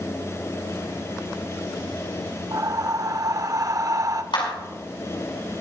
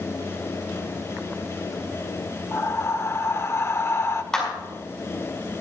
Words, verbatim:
(no speech)